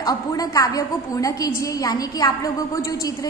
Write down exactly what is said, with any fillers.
अपूर्ण काव्य को पूर्ण कीजिए, यानी कि आप लोगों को जो चित्र